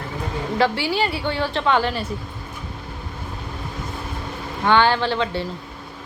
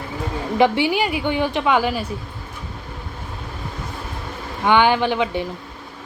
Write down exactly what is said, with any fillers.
ਡੱਬੀ ਨਹੀਂ ਹੈਗੀ ਕੋਈ, ਉਹ 'ਚ ਪਾ ਲੈਣੇ ਸੀ। ਹਾਂ ਇਹ ਵਾਲੇ ਵੱਡੇ ਨੂੰ